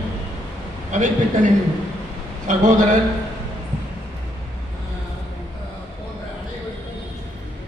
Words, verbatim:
கலைப்பித்தனின் சகோதரர்